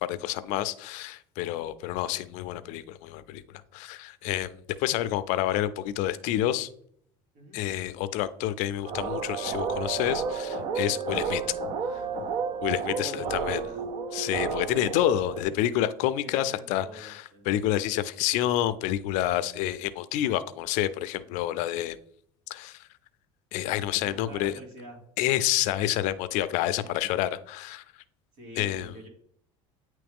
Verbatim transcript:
par de cosas más, pero, pero no, sí, muy buena película, muy buena película. Eh, después, a ver, como para variar un poquito de estilos, eh, otro actor que a mí me gusta mucho, no sé si vos conocés, es Will Smith. Will Smith es también. Sí, porque tiene de todo, desde películas cómicas hasta películas de ciencia ficción, películas eh, emotivas, como no sé, por ejemplo, la de. Eh, ay, no me sale el Guardia de la nombre. Felicidad. Esa, esa es la emotiva, claro, esa es para llorar. Sí, Eh, yo, yo-